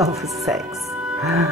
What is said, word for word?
of sex.